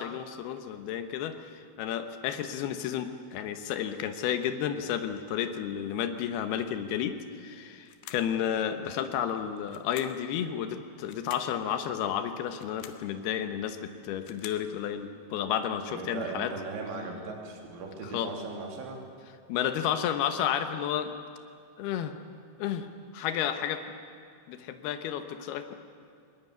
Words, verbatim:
جيم اوف ثرونز مبدئيا كده. انا في اخر سيزون السيزون يعني الس- اللي كان سيء جدا بسبب الطريقه اللي مات بيها ملك الجليد. كان آه، دخلت على الاي ام دي بي واديت اديت عشرة من عشرة زي العبيط كده، عشان انا كنت متضايق ان الناس بت بتديله ريت قليل بعد ما شفت يعني انت الحلقات. النهايه ما عجبتكش ورحت اديت خالص عشرة من عشرة؟ ما انا اديت عشرة من عشرة، عارف ان هو آه، آه، حاجه حاجه بتحبها كده وبتكسرك